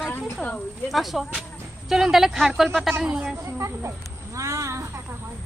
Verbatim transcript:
আসো চলুন তাহলে খারকোল পাতাটা নিয়ে আসি।